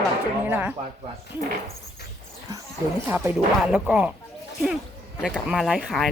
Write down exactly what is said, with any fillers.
หลังจากนี้นะเดี๋ยวนิชาไปดูบ้านแล้วก็จะกลับมาไลฟ์ขาย